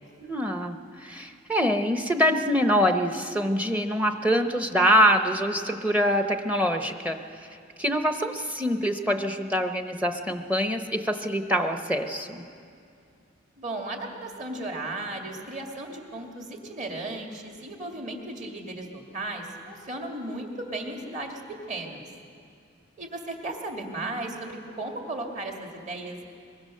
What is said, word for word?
Ah, é, em cidades menores, onde não há tantos dados ou estrutura tecnológica, que inovação simples pode ajudar a organizar as campanhas e facilitar o acesso? Bom, adaptação de horários, criação de pontos itinerantes e envolvimento de líderes locais funcionam muito bem em cidades pequenas. E você quer saber mais sobre como colocar essas ideias